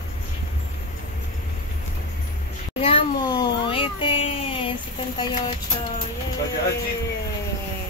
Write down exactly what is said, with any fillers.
Tingnan mo, ete, setenta y ocho. Yay!